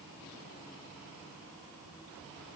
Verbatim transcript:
(no speech)